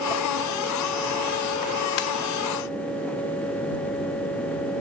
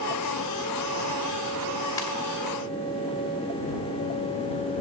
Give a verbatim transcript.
(no speech)